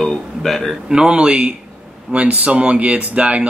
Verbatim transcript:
better. Normally when someone gets diagnosed